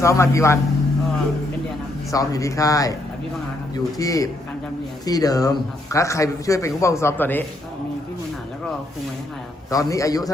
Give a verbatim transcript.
ซ้อมมากี่วันก็เป็นเดือนครับซ้อมอยู่ที่ค่ายพี่บังอาครับอยู่ที่การจำเรียนที่เดิมครับใครไปช่วยเป็นผู้บังคับซ้อมตอนนี้มีพี่มุนหานแล้วก็ครูไม้ค่ายครับตอนนี้อายุ